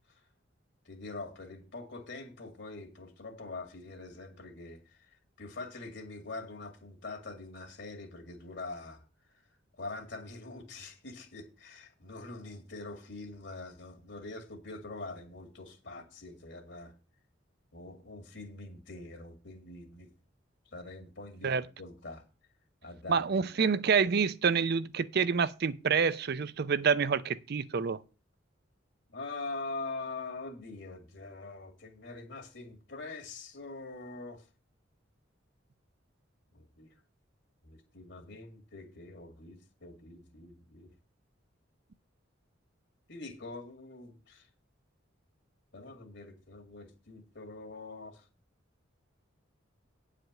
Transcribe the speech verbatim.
Ti dirò, per il poco tempo poi purtroppo va a finire sempre che più facile che mi guardo una puntata di una serie perché dura quaranta minuti, che non un intero film, non, non riesco più a trovare molto spazio per un, un film intero, quindi mi- sarei un po' in Certo. difficoltà a Ma un darmi. film che hai visto negli ul- che ti è rimasto impresso, giusto per darmi qualche titolo? Ah, oddio, già, che mi è rimasto impresso. Oddio, ultimamente che ho visto, di- di- di- ti dico, mm, però non mi ricordo il titolo.